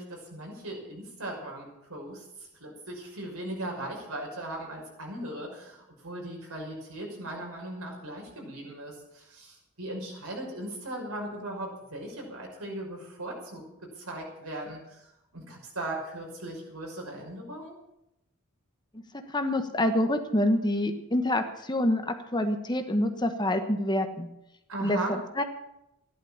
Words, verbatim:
dass manche Instagram-Posts plötzlich viel weniger Reichweite haben als andere, obwohl die Qualität meiner Meinung nach gleich geblieben ist. Wie entscheidet Instagram überhaupt, welche Beiträge bevorzugt gezeigt werden? Und gab es da kürzlich größere Änderungen? Instagram nutzt Algorithmen, die Interaktionen, Aktualität und Nutzerverhalten bewerten. In letzter Aha. Zeit